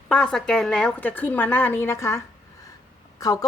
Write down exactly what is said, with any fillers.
ป้าสแกนแล้วจะขึ้นมาหน้านี้นะคะเขาก็